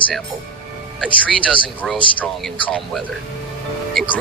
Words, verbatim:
example, a tree doesn't grow strong in calm weather. It grows